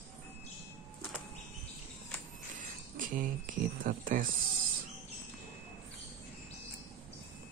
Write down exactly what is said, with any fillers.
Oke, kita tes.